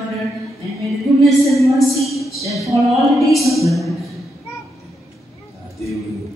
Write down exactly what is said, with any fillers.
and may goodness and mercy shall follow all the days of my life.